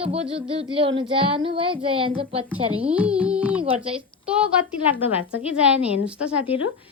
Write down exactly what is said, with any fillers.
बोजू दुध ल्याउनु जानुभयो जयान चाहिँ पछ्याएर हिँ गर्छ। यस्तो गति लाग्दो भएको छ कि जयान, हेर्नुहोस् त साथीहरू।